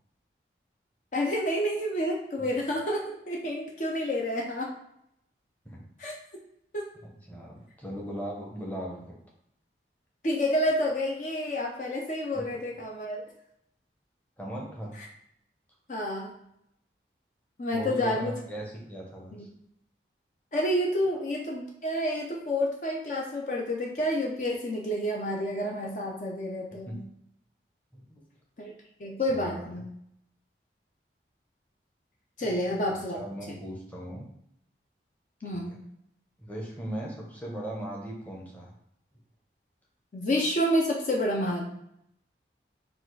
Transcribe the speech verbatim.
अरे नहीं नहीं, मेरा मेरा हिंट क्यों नहीं ले रहे हैं आप? अच्छा चलो, गुलाब गुलाब है फिर तो। ठीक है, गलत हो गई ये, आप पहले से ही बोल रहे थे कमल। कमल था। हाँ, मैं तो बोल दिया था, जानबूझ। गैस ही किया था बस। अरे ये तो ये तो क्या है, ये तो फोर्थ फाइव क्लास में पढ़ते थे, क्या यूपीएससी निकलेगी हमारी अगर हम ऐसा आंसर दे रहे हैं तो। पर ठीक है, कोई सही बात बात है। नहीं। चलिए अब आप सवाल अच्छा अब मैं पूछिए। पूछता हूँ। ठीक हम्म। है। विश्व में सबसे बड़ा महाद्वीप कौन सा है? विश्व में सबसे बड़ा महाद्वीप?